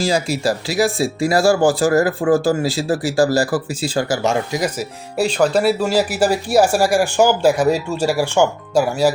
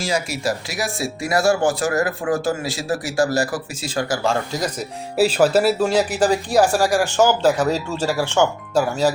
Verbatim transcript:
ইয়া কিতাব, ঠিক আছে, তিন হাজার বছরের পুরাতন নিষিদ্ধ কিতাব, লেখক পিসি সরকার, ভারত। ঠিক আছে, এই শয়তানের দুনিয়া কিতাবে কি আছে না কেন সব দেখাবে, এ টু যেটা সব। দাঁড়ান আমি